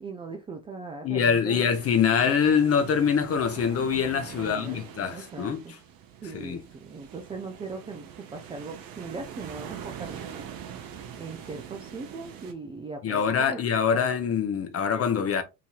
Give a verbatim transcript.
y no disfrutas Y al, y realmente. al final no terminas conociendo bien la ciudad donde Sí, estás, ¿no? exacto. Sí, sí, Sí. sí. Entonces no quiero que, que pase algo similar, sino enfocarme en ciertos sitios y, y Y aprender ahora, y ahora en, ahora cuando viajas.